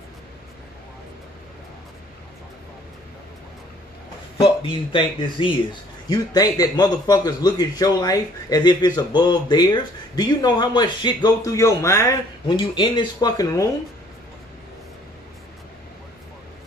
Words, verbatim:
Fuck do you think this is? You think that motherfuckers look at your life as if it's above theirs? Do you know how much shit go through your mind when you in this fucking room?